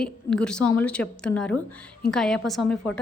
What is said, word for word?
గురుస్వాములు చెప్తున్నారు. ఇంకా అయ్యప్ప స్వామి ఫోటో